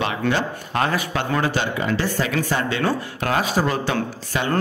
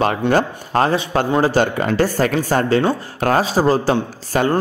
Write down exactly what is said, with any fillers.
భాగంగా ఆగస్టు పదమూడో తారీఖు అంటే సెకండ్ సాటర్డేను రాష్ట్ర ప్రభుత్వం సెలవు